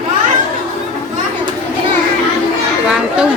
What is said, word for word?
กวางตุ้ง